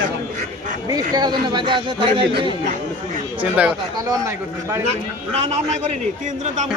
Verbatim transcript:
বিশ টাকার জন্য বাজে আছে চিন্তা না না অন্যায় করিনি তিন দিনের দাম